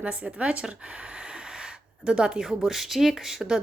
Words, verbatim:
на святвечір, додати їх у борщик, що